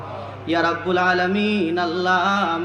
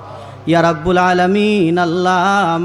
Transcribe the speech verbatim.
ইয়া রাব্বুল আলামিন আল্লাহ